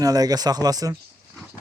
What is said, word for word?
əlaqə saxlasın.